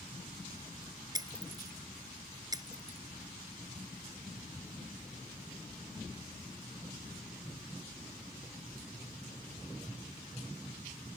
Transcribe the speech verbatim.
(no speech)